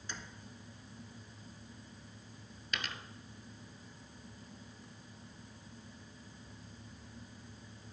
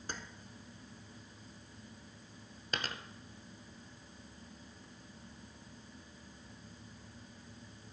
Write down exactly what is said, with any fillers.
(no speech)